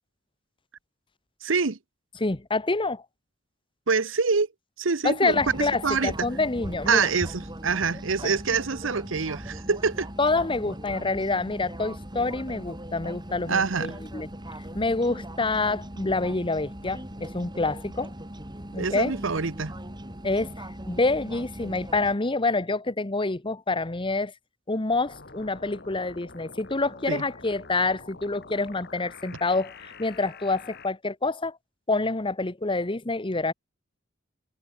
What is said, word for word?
Sí, Sí, ¿a ti no? pues sí, sí, O sí, sea, ¿cu las cuál es tu clásicas favorita? son de niño. Ah, Mira, eso, ajá, es es que eso es a lo que iba. todas me gustan en realidad. Mira, Toy Story me gusta, me gusta Los Ajá, Increíbles, me gusta La Bella y la Bestia, es un clásico, ¿ok? esa es mi favorita. Es bellísima y para mí, bueno, yo que tengo hijos, para mí es un must una película de Disney. Si tú los quieres Sí, aquietar, si tú los quieres mantener sentados mientras tú haces cualquier cosa, ponles una película de Disney y verás.